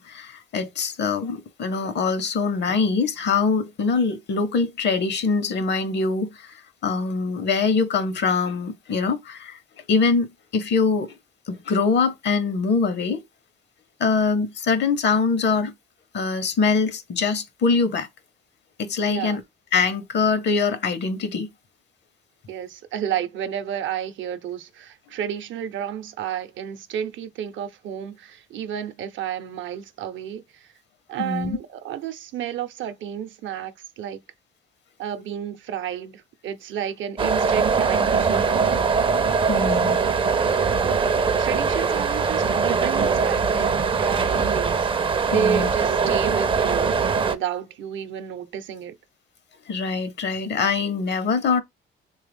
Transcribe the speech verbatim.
It's um, you know also nice how you know local traditions remind you um, where you come from. You know, even if you grow up and move away, um, certain sounds or uh, smells just pull you back. It's like Yeah. an anchor to your identity. Yes, like whenever I hear those traditional drums, I instantly think of home, even if I'm miles away. Mm. And or the smell of certain snacks, like uh, being fried, it's like an instant time machine. Traditions aren't just events back then, they are feelings. They just stay with you without you even noticing it. Right, right. I never thought.